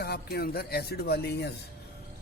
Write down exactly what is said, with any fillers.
आपके अंदर एसिड वाली या